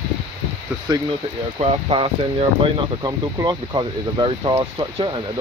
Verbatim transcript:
to signal to aircraft passing nearby not to come too close, because it is a very tall structure and